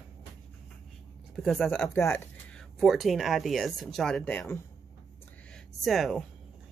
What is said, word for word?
because I've got fourteen ideas jotted down. So